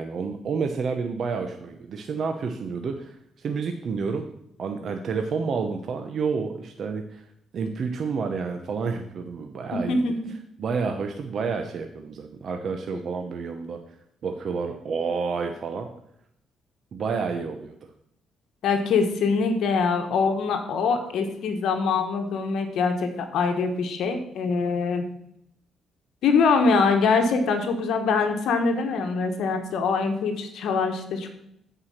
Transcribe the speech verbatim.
Yani o, o mesela benim bayağı hoşuma gidiyordu. İşte ne yapıyorsun diyordu. İşte müzik dinliyorum. An- Hani telefon mu aldın falan. Yo işte hani M P üçüm var yani falan yapıyordum. Bayağı iyiydi. Bayağı hoştu. Bayağı şey yapıyordum zaten. Arkadaşlarım falan böyle yanımda bakıyorlar. Oy falan. Bayağı iyi oluyordu. Ya kesinlikle ya. Onla, o eski zamana dönmek gerçekten ayrı bir şey. Ee, bilmiyorum ya, gerçekten çok güzel. Ben sen de deme ya mesela işte o M P üç çalar işte çok